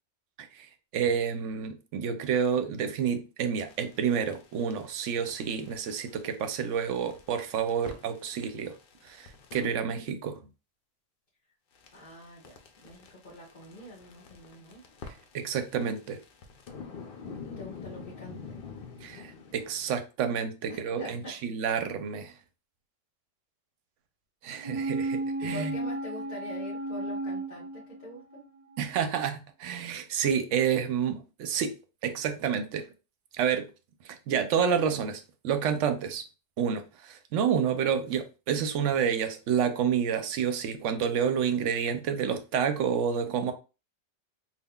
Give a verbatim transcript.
Em, yo creo definir, el primero, uno, sí o sí, necesito que pase luego, por favor, auxilio. Quiero ir a México. Ah, ya. México por la comida, me imagino, ¿no? Exactamente, ¿Te gusta lo picante? exactamente, quiero enchilarme. ¿Y por qué más te gustaría ir? ¿Por los cantantes que te gustan? Sí, eh, mm, sí, exactamente. A ver, ya, todas las razones. Los cantantes, uno. No uno, pero ya, esa es una de ellas. La comida, sí o sí. Cuando leo los ingredientes de los tacos o de cómo